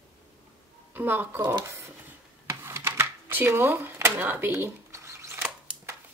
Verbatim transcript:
mark off two more, and that'll be